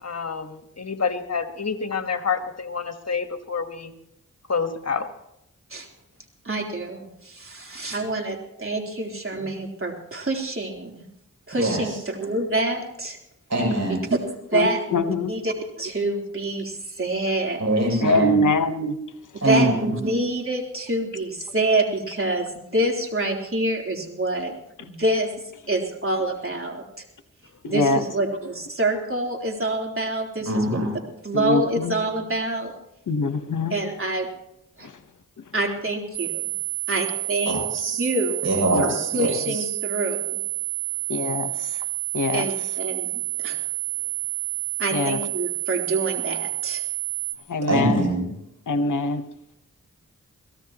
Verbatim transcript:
Um, anybody have anything on their heart that they want to say before we close out? I do. I want to thank you, Charmaine, for pushing, pushing yes. through that. Amen. Because that needed to be said. Amen. That Amen. needed to be said, because this right here is what this is all about. This yes. is what the circle is all about. This is what the flow mm-hmm. is all about. Mm-hmm. And I I thank you. I thank you yes. for pushing yes. through. Yes. Yes. And, and I yes. thank you for doing that. Amen. Amen.